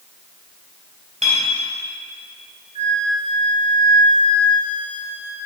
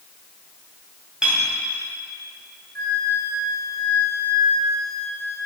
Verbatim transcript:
(no speech)